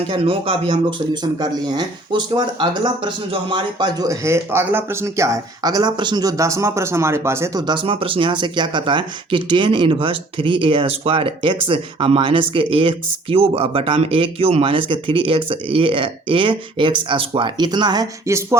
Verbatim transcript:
संख्या नौ का भी हम लोग सोल्यूशन कर लिए हैं। उसके बाद अगला प्रश्न जो हमारे पास जो है, तो अगला प्रश्न क्या है, अगला प्रश्न जो दसवां प्रश्न हमारे पास है, तो दसवां प्रश्न यहाँ से क्या कहता है कि टेन इनवर्स थ्री ए स्क्वायर एक्स माइनस के एक्स क्यूब बटा में ए क्यूब माइनस के थ्री एक्स ए एक्स स्क्वायर इतना है। इसको